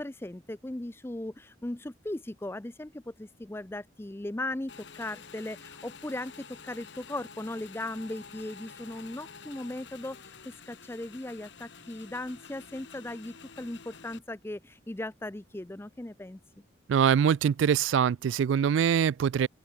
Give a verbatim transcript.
presente, quindi su mhmm, sul fisico, ad esempio potresti guardarti le mani, toccartele, oppure anche toccare il tuo corpo, no, le gambe, i piedi, sono un ottimo metodo per scacciare via gli attacchi d'ansia senza dargli tutta l'importanza che in realtà richiedono. Che ne pensi? No, è molto interessante. Secondo me potre